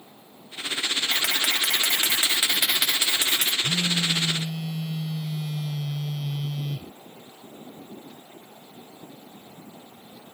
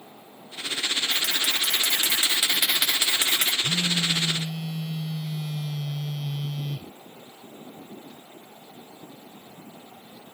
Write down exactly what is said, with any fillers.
(no speech)